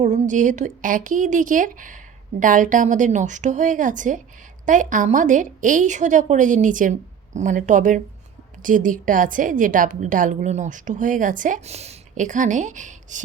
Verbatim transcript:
করুন যেহেতু একই দিকের ডালটা আমাদের নষ্ট হয়ে গেছে, তাই আমাদের এই সোজা করে যে নিচের মানে টবের যে দিকটা আছে যে ডালগুলো নষ্ট হয়ে গেছে এখানে